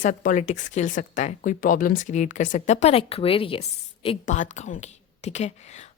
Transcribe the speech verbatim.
साथ पॉलिटिक्स खेल सकता है, कोई प्रॉब्लम्स क्रिएट कर सकता है, पर एक्वेरियस एक बात कहूँगी, ठीक है,